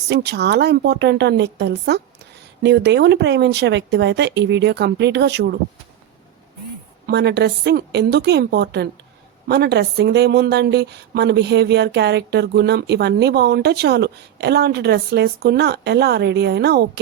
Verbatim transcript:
Fasting చాలా important అని నీకు తెలుసా? నీవు దేవుని ప్రేమించే వ్యక్తివైతే ఈ వీడియో కంప్లీట్గా చూడు. మన డ్రెస్సింగ్ ఎందుకు ఇంపార్టెంట్? మన డ్రెస్సింగ్ ఏముందండి, మన బిహేవియర్, క్యారెక్టర్, గుణం ఇవన్నీ బాగుంటే చాలు. ఎలాంటి డ్రెస్లు వేసుకున్నా, ఎలా రెడీ అయినా ఓకే.